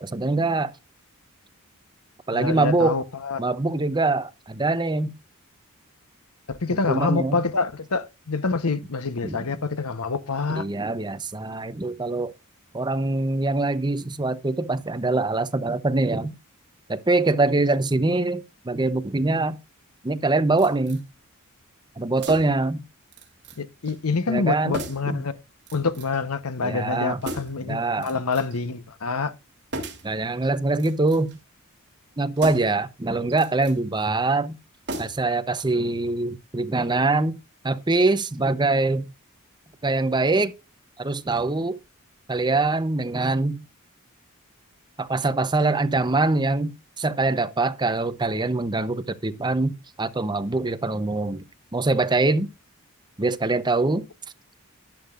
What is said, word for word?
sadar nggak? Apalagi Ya, ya mabuk, tahu Pak. mabuk juga ada nih Tapi kita nggak mabuk hukumannya. Pak. Kita kita kita masih masih biasa aja Pak. Kita nggak mabuk Pak. Iya biasa itu kalau orang yang lagi sesuatu itu pasti adalah alasan-alasannya ya. Tapi kita lihat di sini sebagai buktinya, ini kalian bawa nih, ada botolnya, I- i- Ini kan ya buat kan? buat menghangat untuk menghangatkan badan aja Ya, Pak. Kan ini ya, malam-malam dingin Pak. nah jangan ngeles-ngeles gitu, ngaku aja. Kalau enggak kalian bubar, nah, saya kasih keringanan. Tapi sebagai kakak yang baik harus tahu kalian dengan pasal-pasal dan ancaman yang bisa kalian dapat kalau kalian mengganggu ketertiban atau mabuk di depan umum. Mau saya bacain biar kalian tahu.